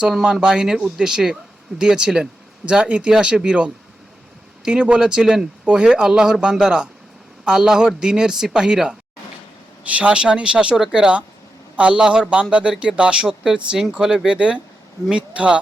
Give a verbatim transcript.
মুসলমান বাহিনীর উদ্দেশ্যে দিয়েছিলেন, যা ইতিহাসে বিরল। তিনি বলেছিলেন, ওহে আল্লাহর বান্দারা, আল্লাহর দ্বীনের সিপাহীরা, শাসানি শাসকেরা আল্লাহর বান্দাদেরকে দাসত্বের শৃঙ্খলে বেঁধে মিথ্যা